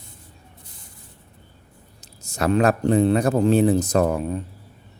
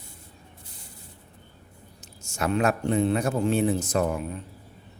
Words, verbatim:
สำหรับหนึ่งนะครับผมมีหนึ่ง สอง